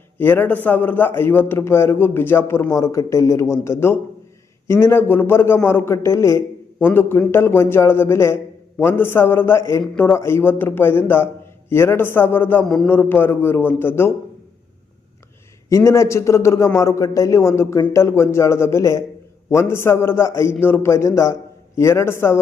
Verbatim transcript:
ಎರಡು ಸಾವಿರದ ಐವತ್ತು ರೂಪಾಯಿವರೆಗೂ ಬಿಜಾಪುರ ಮಾರುಕಟ್ಟೆಯಲ್ಲಿರುವಂಥದ್ದು. ಇಂದಿನ ಗುಲ್ಬರ್ಗ ಮಾರುಕಟ್ಟೆಯಲ್ಲಿ ಒಂದು ಕ್ವಿಂಟಲ್ ಗೊಂಜಾಳದ ಬೆಲೆ ಒಂದು ಸಾವಿರದ ಎಂಟುನೂರ ಐವತ್ತು ರೂಪಾಯಿದಿಂದ ಎರಡು ಸಾವಿರದ ಮುನ್ನೂರು ರೂಪಾಯಿವರೆಗೂ ಇರುವಂಥದ್ದು. ಇಂದಿನ ಚಿತ್ರದುರ್ಗ ಮಾರುಕಟ್ಟೆಯಲ್ಲಿ ಒಂದು ಕ್ವಿಂಟಲ್ ಗೊಂಜಾಳದ ಬೆಲೆ ಒಂದು ಸಾವಿರದ ಐದುನೂರು ರೂಪಾಯಿದಿಂದ ಎರಡು ಸಾವಿರ